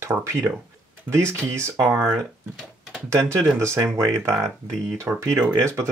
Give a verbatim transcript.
torpedo. These keys are dented in the same way that the torpedo is, but the